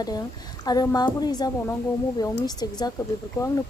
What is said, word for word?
जादों आरो माबोरै जाबावनांगौ मबेयाव मिस्टेक जाखो बेफोरखौ आंनो